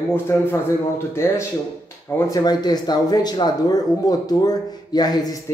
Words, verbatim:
Mostrando fazendo um autoteste, onde você vai testar o ventilador, o motor e a resistência.